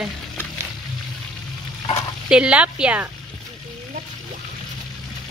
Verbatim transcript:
Tilapia.